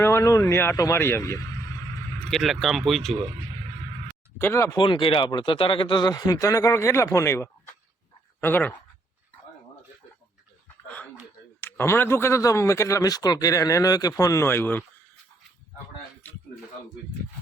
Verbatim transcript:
ને આટો મારી આવીએ કેટલાક કામ પૂછ્યું કેટલા ફોન કર્યા આપણે તો તારા કે તને કરણ કેટલા ફોન આવ્યા કરણ હમણાં તું કહેતો તો મેં કેટલા મિસ કોલ કર્યા ને એનો એક ફોન નો આવ્યો એમ